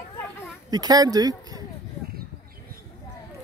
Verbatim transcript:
You can do.